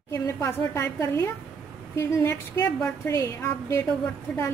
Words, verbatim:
ये हमने password type कर लिया। फिर नेक्स्ट क्या, बर्थडे, आप डेट ऑफ बर्थ डाल